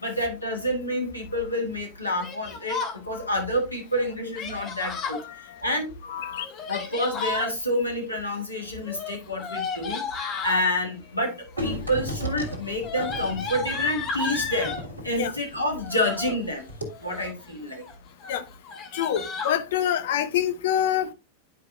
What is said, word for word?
but that doesn't mean people will make laugh on it because other people English is not that good. And of course there are so many pronunciation mistake what we do, and but people should make them comfortable and teach them Yeah. instead of judging them, what I feel like. Yeah, true. But uh, I think uh,